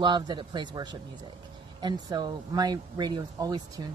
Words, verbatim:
love that it plays worship music. And so my radio is always tuned